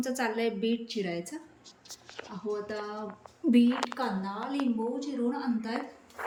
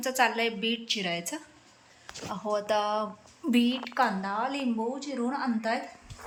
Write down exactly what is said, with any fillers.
चाललंय बीट चिरायचं. अहो आता बीट, कांदा, लिंबू चिरून आणतायत